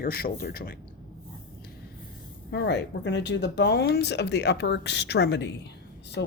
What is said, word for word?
your shoulder joint. All right, we're going to do the bones of the upper extremity. So